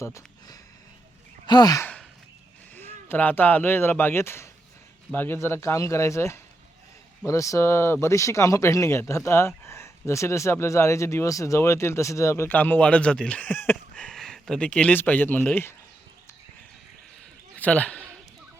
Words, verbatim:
लागतात. हां, तर आता आलो आहे जरा बागेत. बागेत जरा काम करायचं आहे. बरंचसं बरीचशी कामं पेंडिंग आहेत. आता जसे जसे आपले जाण्याचे दिवस जवळ येतील तसे तसे आपले कामं वाढत जातील. तर ते केलीच पाहिजेत मंडळी. चला.